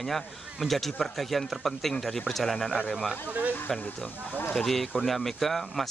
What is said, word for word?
menjadi bagian terpenting dari perjalanan Arema kan gitu. Jadi Kurnia Mega